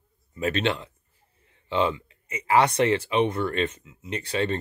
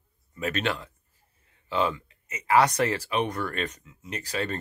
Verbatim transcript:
Maybe not. Um, I say it's over if Nick Saban